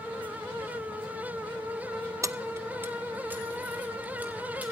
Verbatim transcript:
(no speech)